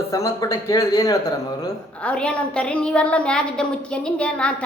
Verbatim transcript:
ಸಂಬಂಧಪಟ್ಟ ಕೇಳಿದ್ರೆ ಏನು ಹೇಳ್ತಾರಮ್ಮ ಅವರು? ಅವ್ರು ಏನಂತಾರೆ, ನೀವೆಲ್ಲ ಮ್ಯಾಗಿದ್ದ ಮುಚ್ಕೊಂಡಿಂದೆ ನಾನು